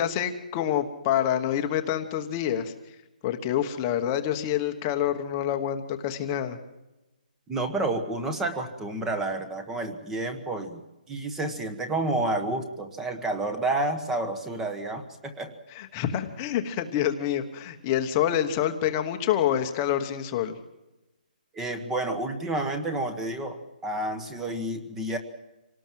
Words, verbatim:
sé como para no irme tantos días, porque uff, la verdad yo sí el calor no lo aguanto casi nada. No, pero uno se acostumbra, la verdad, con el tiempo y, y se siente como a gusto. O sea, el calor da sabrosura, digamos. Dios mío. ¿Y el sol, el sol pega mucho o es calor sin sol? Eh, bueno, últimamente, como te digo, han sido y- días